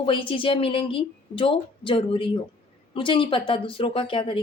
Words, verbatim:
वही चीज़ें मिलेंगी जो ज़रूरी हो। मुझे नहीं पता दूसरों का क्या तरीका